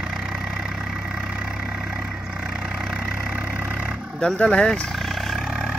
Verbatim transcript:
दलदल है,